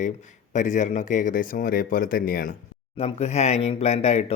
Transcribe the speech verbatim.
പരിചരണമൊക്കെ ഏകദേശം ഒരേപോലെ തന്നെയാണ്. നമുക്ക് ഹാങ്ങിങ് പ്ലാന്റ് ആയിട്ടോ